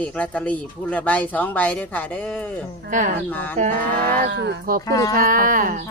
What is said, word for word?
เลขลอตเตอรี่ผู้ละใบสองใบเด้อค่ะเด้อมันหมานค่ะขอบคุณค่ะ